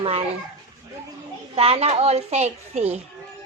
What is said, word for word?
Man. Sana all sexy.